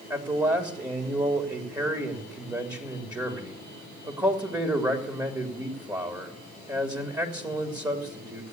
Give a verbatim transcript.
At the last annual Apiarian Convention in Germany, a cultivator recommended wheat flour as an excellent substitute